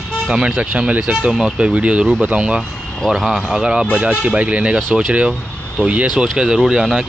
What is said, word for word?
Comment section में लिख सकते हो, मैं उस पर वीडियो ज़रूर बताऊँगा। और हाँ, अगर आप बजाज की बाइक लेने का सोच रहे हो तो ये सोच कर ज़रूर जाना